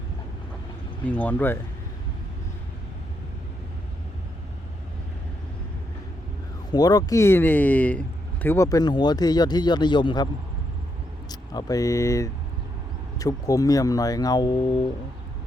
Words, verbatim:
มีงอนด้วยหัวร็อกกี้นี่ถือว่าเป็นหัวที่ยอดที่ยอดนิยมครับเอาไปชุบโครเมียมหน่อยเงา